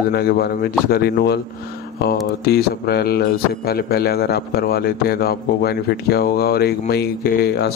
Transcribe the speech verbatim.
योजना के बारे में, जिसका रिन्यूअल और तीस अप्रैल से पहले पहले अगर आप करवा लेते हैं तो आपको बेनिफिट क्या होगा, और एक मई के